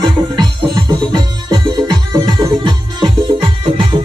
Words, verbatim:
(no speech)